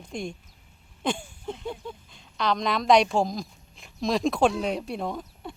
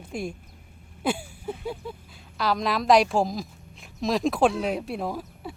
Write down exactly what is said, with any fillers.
สิอาบน้ำไดผมเหมือนคนเลยพี่น้อง